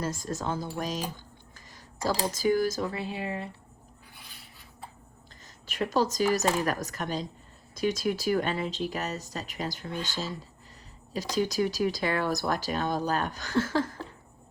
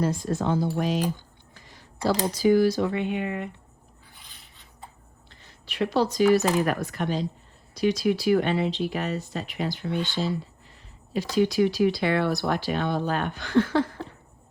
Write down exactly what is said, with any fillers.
This is on the way. Double twos over here. Triple twos. I knew that was coming. Two, two, two energy, guys. That transformation. If two two two Tarot was watching, I would laugh.